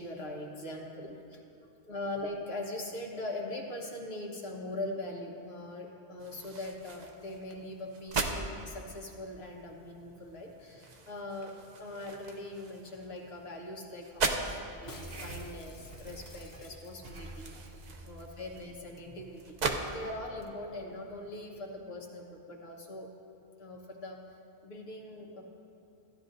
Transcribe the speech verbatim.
your uh, example. Uh, like as you said, uh, every person needs a moral value uh, uh, so that uh, they may live a peaceful, successful, and a meaningful life. Uh, uh, already you mentioned like uh, values like honesty, kindness, respect, responsibility, uh, fairness, and integrity. They're all important not only for the personal growth but also uh, for the building a